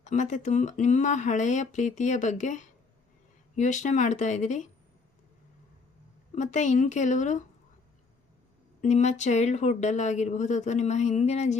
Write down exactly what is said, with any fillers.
ಮತ್ತು ತುಂಬ ನಿಮ್ಮ ಹಳೆಯ ಪ್ರೀತಿಯ ಬಗ್ಗೆ ಯೋಚನೆ ಮಾಡ್ತಾ ಇದ್ದೀರಿ. ಮತ್ತು ಇನ್ನು ಕೆಲವರು ನಿಮ್ಮ ಚೈಲ್ಡ್ಹುಡ್ಡಲ್ಲಾಗಿರ್ಬೋದು ಅಥವಾ ನಿಮ್ಮ ಹಿಂದಿನ